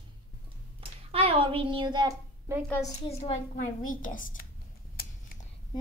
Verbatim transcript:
I already knew that because he's like my weakest.